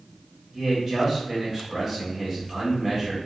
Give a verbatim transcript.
He had just been expressing his unmeasured